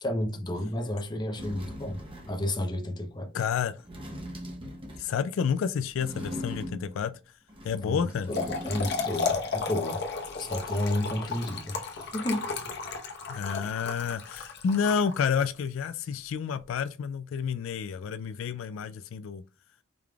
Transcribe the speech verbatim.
Que é muito doido, mas eu achei, eu achei muito bom. A versão de oitenta e quatro. Cara, sabe que eu nunca assisti essa versão de oitenta e quatro? É boa, cara? É muito boa, é boa. Só que é incompreendível. Ah, não, cara, eu acho que eu já assisti uma parte, mas não terminei. Agora me veio uma imagem assim do,